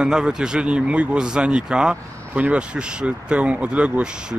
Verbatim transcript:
Nawet jeżeli mój głos zanika, ponieważ już tę odległość